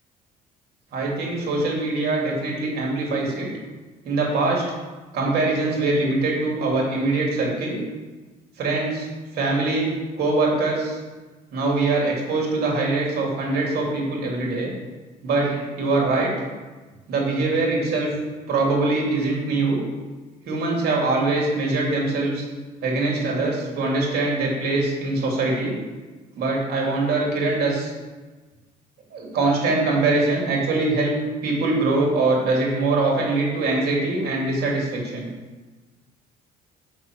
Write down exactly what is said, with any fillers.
I think social media definitely amplifies it. In the past, comparisons were limited to our immediate circle, friends, family, co workers. Now we are exposed to the highlights of hundreds of people every day. But you are right, the behavior itself probably isn't new. Humans have always measured themselves against others to understand their place in society. But I wonder, Kiran, does constant comparison actually help people grow, or does it more often lead to anxiety and dissatisfaction?